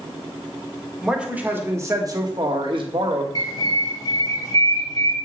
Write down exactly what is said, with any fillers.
Much which has been said so far is borrowed